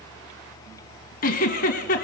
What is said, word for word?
(no speech)